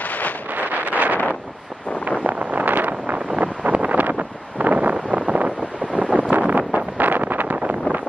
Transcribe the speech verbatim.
(no speech)